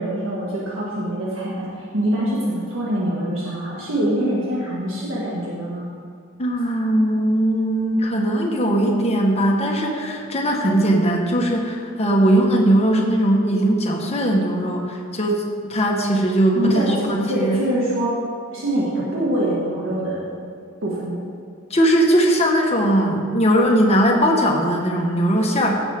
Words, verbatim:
让我就靠体面的采买，你一般是怎么做那个牛肉烧烤？是有一点点偏韩式的感觉的吗？嗯，可能有一点吧，但是真的很简单，就是呃，我用的牛肉是那种已经绞碎的牛肉，就它其实就不你这太需要个绞碎的，就切，是说是哪个部位的牛肉的部分？就是就是像那种牛肉你拿来包饺子的那种牛肉馅儿。